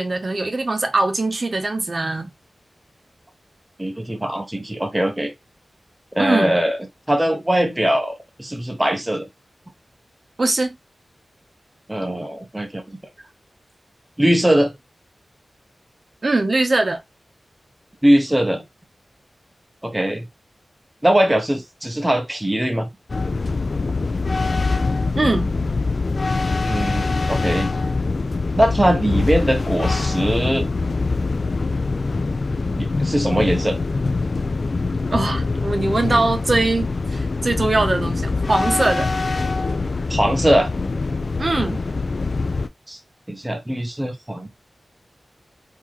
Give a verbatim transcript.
的，可能有一个地方是凹进去的这样子啊。有一个地方凹进去 ，OK OK。呃，嗯、它的外表是不是白色的？不是。呃，外表不是白色，绿色的。嗯，绿色的。绿色的 ，OK。那外表是只是它的皮对吗？嗯。嗯 ，OK。那它里面的果实是什么颜色？哇、哦，你问到最最重要的东西，黄色的。黄色啊？嗯。等一下，绿色黄。